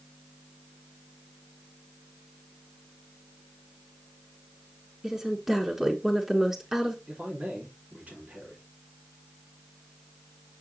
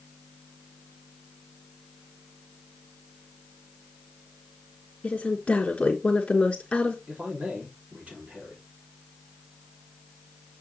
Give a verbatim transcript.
It is undoubtedly one of the most out of... If I may, returned Harry.